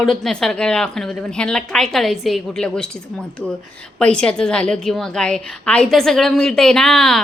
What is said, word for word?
आवडत नाही सरकारी दवाखान्यामध्ये, पण ह्यांना काय कळायचं आहे कुठल्या गोष्टीचं महत्त्व, पैशाचं झालं किंवा काय, आई तर सगळं मिळतंय ना.